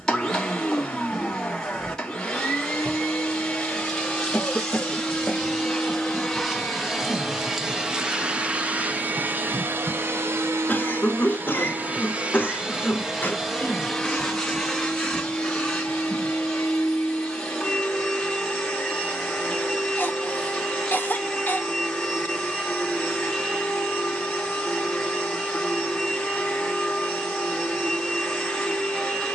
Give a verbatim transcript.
(no speech)